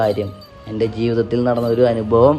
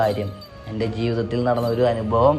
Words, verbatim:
കാര്യം എൻ്റെ ജീവിതത്തിൽ നടന്ന ഒരു അനുഭവം